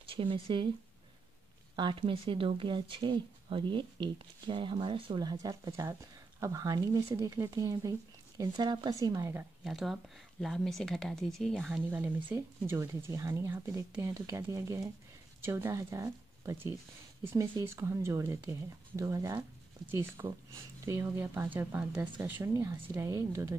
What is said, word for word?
छः में से आठ में से दो गया छः और ये एक क्या है हमारा सोलह हज़ार पचास। अब हानि में से देख लेते हैं भाई, आंसर आपका सेम आएगा, या तो आप लाभ में से घटा दीजिए या हानि वाले में से जोड़ दीजिए। हानि यहाँ पे देखते हैं तो क्या दिया गया है चौदह हज़ार पच्चीस, इसमें से इसको हम जोड़ देते हैं दो हज़ार पच्चीस को, तो ये हो गया पाँच और पाँच दस का शून्य, हासिल है एक, दो दो